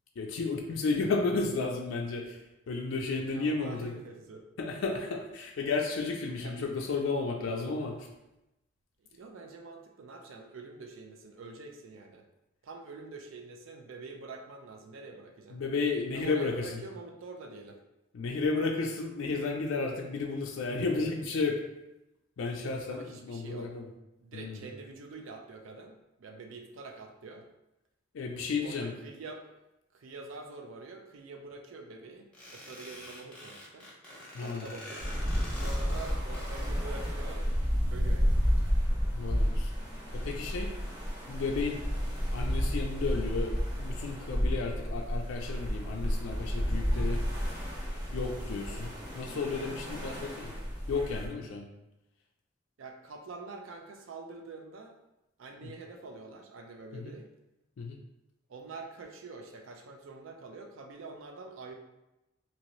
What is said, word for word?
Ya ki o kimseye güvenmemesi lazım bence. Ölüm döşeğinde niye mi olacak? Ya gerçi çocuk filmi şimdi çok da sorgulamamak lazım ama. Yok bence mantıklı. Ne yapacaksın? Ölüm döşeğindesin. Öleceksin yani. Tam ölüm döşeğindesin. Bebeği bırakman lazım. Nereye bırakacaksın? Bebeği nehire bırakırsın. Bırakıyorum ama mutlu orada diyelim. Nehire bırakırsın. Nehirden gider artık biri bulursa yani yapacak bir şey yok. Ben şahsen hiçbir şey yok. Direkt kendi vücuduyla atlıyor kadın. Yani bebeği tutarak atlıyor. E, bir şey diyeceğim. Kıyıya, kıyıya zar zor varıyor. Kıyıya bırakıyor bebeği. O sırada yazılmamız var işte. Ölüyor. Peki şey, bebeğin annesi yanında ölüyor. Bütün kabile artık arkadaşlarım diyeyim, annesinin arkadaşları büyükleri yok diyorsun. Nasıl oluyor demiştim ben. Yok yani değil mi şu an? Ya kaplanlar kanka saldırdığında anneyi hedef alıyorlar, anne ve bebeği. Hı hı. Onlar kaçıyor işte, kaçmak zorunda kalıyor. Kabile onlardan ayrı